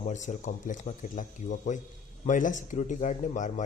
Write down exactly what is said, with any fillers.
commercial કોમ્પ્લેક્સમાં કેટલાક યુવકોએ મહિલા security ગાર્ડને માર મારી